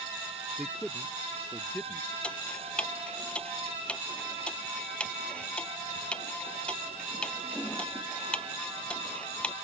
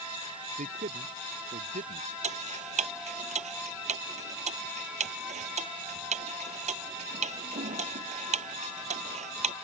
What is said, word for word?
They couldn't or didn't.